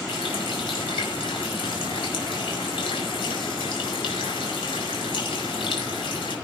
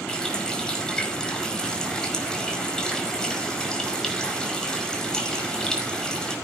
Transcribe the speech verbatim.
(no speech)